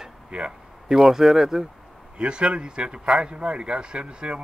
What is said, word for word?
Yeah. He want to sell that too? He'll sell it. He said the price is right. He got to sell it to sell